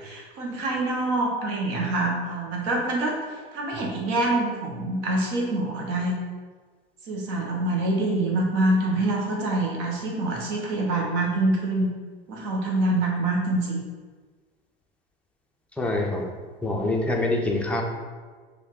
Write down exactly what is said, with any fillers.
คนภายนอกอะไรอย่างเงี้ยค่ะเออมันก็มันก็ทำให้เห็นอีกแง่หนึ่งของอาชีพหมอได้สื่อสารออกมาได้ดีมากๆทำให้เราเข้าใจอาชีพหมออาชีพพยาบาลมากยิ่งขึ้นว่าเขาทำงานหนักมากจริงๆใช่ครับหมอนี่แทบไม่ได้กินข้าว